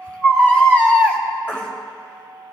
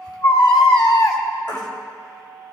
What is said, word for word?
(no speech)